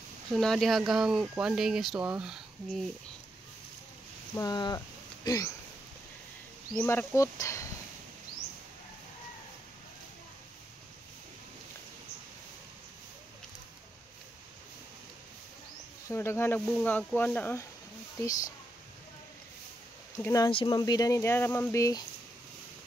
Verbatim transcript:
So na dihagang kuan day guys to ah. Gi ma gi markot. So daghan nagbunga ang kuan na ah. Tis. Ganahan si Mambi dani, dara Mambi.